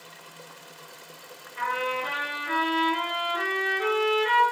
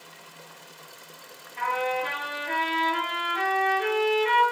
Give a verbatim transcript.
(no speech)